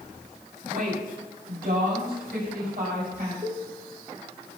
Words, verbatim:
Weight, dogs fifty-five pounds.